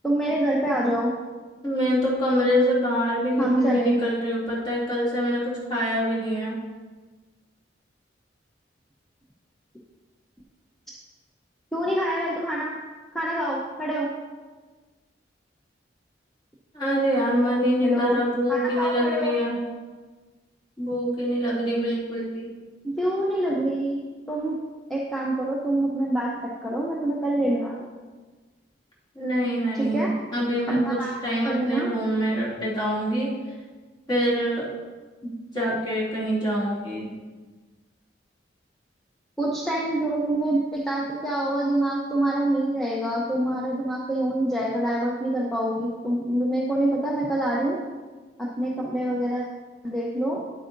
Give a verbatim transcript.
तुम मेरे घर पे आ जाओ। मैं तो कमरे से बाहर भी हम नहीं चलें। निकल रही हूँ, पता है कल से मैंने कुछ खाया भी नहीं है। क्यों नहीं खाया मैंने तो खाना? खाना खाओ, खड़े हो। अरे यार मन ही नहीं हेलो। कर रहा, भूख खाना ही नहीं खाओ, लग खड़े रही हो। है। भूख ही नहीं लग रही बिल्कुल भी। क्यों नहीं लग रही? तुम एक काम करो, तुम अपने बैग पैक करो, मैं तुम्हें कल लेने आ रही हूँ। नहीं ठीक नहीं, है। अभी मैं अपना कुछ बैग पैक टाइम कर अपने लेना। रूम में बिताऊंगी, फिर जाके कहीं जाऊंगी। कुछ टाइम रूम में बिता के क्या होगा? दिमाग तुम्हारा नहीं रहेगा, तुम्हारा दिमाग कहीं और नहीं जाएगा, डाइवर्ट नहीं कर पाओगी तुम। मेरे को नहीं पता, मैं कल आ रही हूँ। अपने कपड़े वगैरह देख लो।